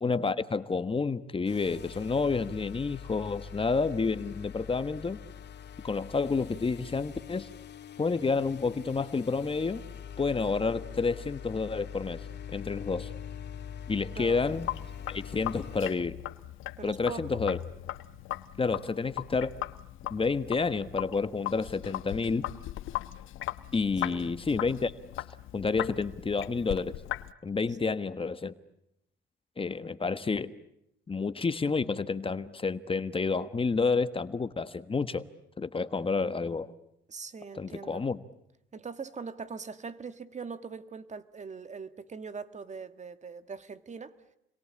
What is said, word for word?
una pareja común que vive, que son novios, no tienen hijos, nada, viven en un departamento y con los cálculos que te dije antes, puede que ganan un poquito más que el promedio, pueden ahorrar trescientos dólares por mes entre los dos y les quedan seiscientos para vivir. Pero trescientos dólares. Claro, o sea, tenés que estar veinte años para poder juntar setenta mil y sí, veinte años. Juntaría setenta y dos mil dólares en veinte años de relación. Eh, me parece muchísimo y con setenta, setenta y dos mil dólares tampoco que haces mucho. O sea, te podés comprar algo Sí, bastante entiendo. común. Entonces, cuando te aconsejé al principio, no tuve en cuenta el, el- el pequeño dato de, de- de- de Argentina,